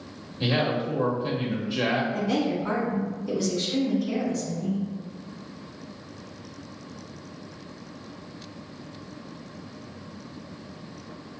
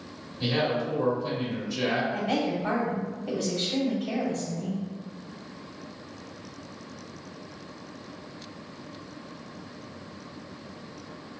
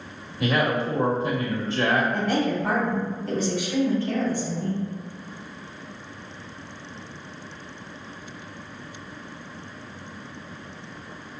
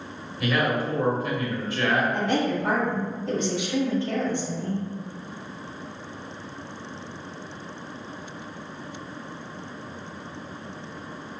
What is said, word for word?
He had a poor opinion of Jack. I beg your pardon. It was extremely careless in me.